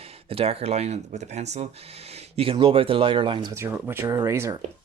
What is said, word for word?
the darker line with a pencil. You can rub out the lighter lines with your with your eraser.